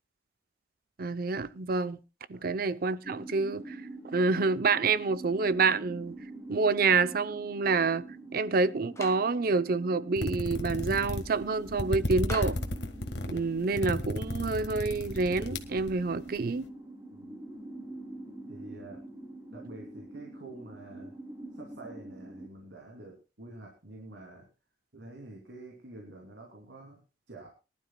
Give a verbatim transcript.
À, thế ạ? Vâng, cái này quan trọng chứ. Ờ, bạn em một số người bạn mua nhà xong là em thấy cũng có nhiều trường hợp bị bàn giao chậm hơn so với tiến độ. Ừ, nên là cũng hơi hơi rén, em phải hỏi kỹ. Thì à, đặc biệt thì cái khu mà sắp xây này nè thì mình đã được quy hoạch, nhưng mà tôi thấy thì cái cái gần gần ở đó cũng có chợ,